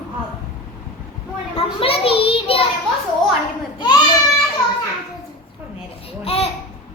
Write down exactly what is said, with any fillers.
നമ്മള് video show കാണിക്കുന്നത്